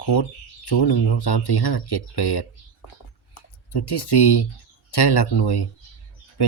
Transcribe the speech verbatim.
โค้ดศูนย์ หนึ่ง สอง สาม สี่ ห้า เจ็ด แปดจุดที่สี่ใช้หลักหน่วย